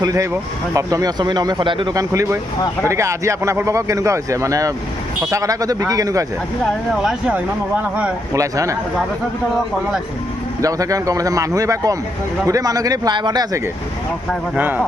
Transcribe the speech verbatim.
চলি থাকিব সপ্তমী অষ্টমী নৱমী সদায়তো দোকান খুলিবই গতিকে আজি আপোনাৰ ফালৰ কেনেকুৱা হৈছে মানে সঁচা কথা কৈছে বিক্ৰী কেনেকুৱা হৈছে ওলাইছে ইমান নলোৱা নহয় ওলাইছে হয় না যোৱা বছৰ কিমান কম ওলাইছে মানুহ এবাৰ কম গোটেই মানুহখিনি ফ্লাইঅভাৰতে আছেগৈ